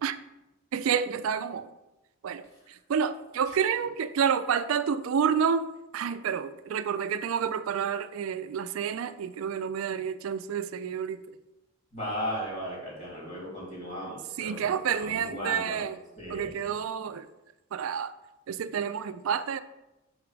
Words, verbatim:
Es que yo estaba como, bueno, bueno, yo creo que, claro, falta tu turno. Ay, pero recordé que tengo que preparar eh, la cena y creo que no me daría chance de seguir ahorita. Vale, vale, Katiana, luego continuamos, Sí, pero queda continuamos jugando. pendiente, porque Sí. quedó para ver si tenemos empate.